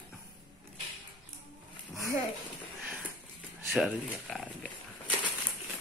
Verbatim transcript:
Sorry juga kagak.